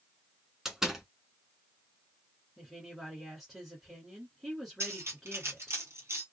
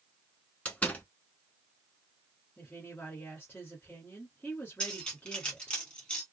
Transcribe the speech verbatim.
If anybody asked his opinion, he was ready to give it.